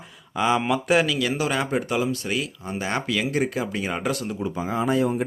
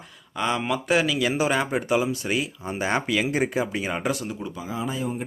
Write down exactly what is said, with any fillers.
மற்ற நீங்கள் எந்த ஒரு ஆப் எடுத்தாலும் சரி அந்த ஆப் எங்கே இருக்குது அப்படிங்கிற அட்ரஸ் வந்து கொடுப்பாங்க. ஆனால் இவங்ககிட்ட